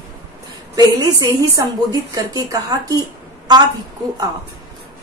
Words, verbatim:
पहले से ही संबोधित करके कहा कि आप भिक्खू आप।